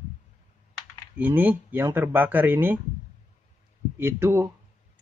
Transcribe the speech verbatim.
Ini yang terbakar ini, itu